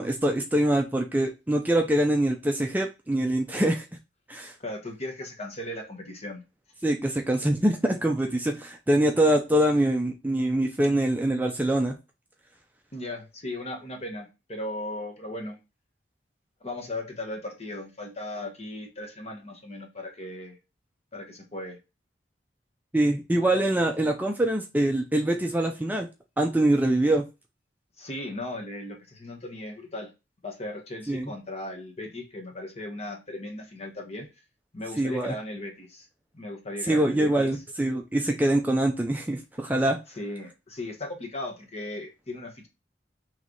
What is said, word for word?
estoy, estoy mal porque no quiero que gane ni el P S G ni el Inter. Claro, tú quieres que se cancele la competición. Sí, que se cancele la competición. Tenía toda, toda mi, mi, mi fe en el, en el Barcelona. Ya, sí, una, una pena, pero, pero bueno, vamos a ver qué tal va el partido. Falta aquí tres semanas más o menos para que, para que se juegue. Sí, igual en la, en la Conference el, el Betis va a la final. Anthony revivió. Sí, no, le- lo que está haciendo Anthony es brutal. Va a ser Chelsea Sí, contra el Betis, que me parece una tremenda final también. Me sí, gustaría que la igual. gane el Betis. Me gustaría que la Sigo, gane el yo igual, Betis. sigo. Y se queden con Anthony. Ojalá. Sí, sí, está complicado porque tiene una ficha